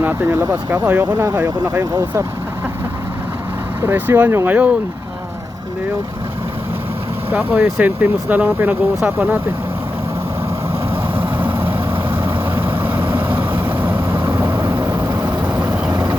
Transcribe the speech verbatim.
natin yung labas. Kako, ayoko na, ayoko na kayong kausap. Presyohan nyo ngayon. Ah. Hindi yung kako, eh, sentimos na lang ang pinag-uusapan natin.